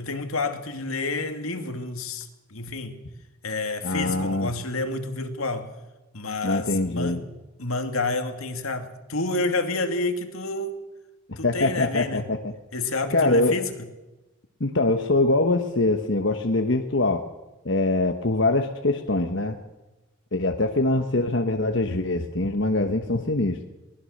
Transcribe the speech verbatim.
Eu tenho muito hábito de ler livros, enfim, é, físico, eu não Ah, gosto de ler muito virtual. Mas entendi. man- mangá eu não tenho esse hábito. Tu, eu já vi ali que tu, tu tem, né, Vini? Esse hábito de Cara, ler eu, físico? então, eu sou igual você, assim, eu gosto de ler virtual, é, por várias questões, né? E até financeiras, na verdade, às vezes. Tem uns magazines que são sinistros.